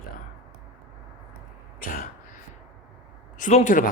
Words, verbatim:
자, 수동태로 바